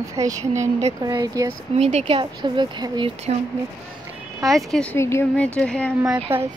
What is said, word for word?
Fashion and decor ideas. उम्मीद है कि आप सब लोग खैरियत से होंगे। आज के इस वीडियो में जो है हमारे पास